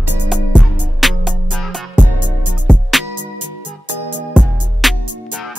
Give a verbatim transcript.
(no speech)